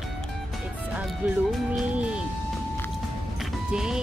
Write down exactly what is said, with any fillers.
It's a gloomy day.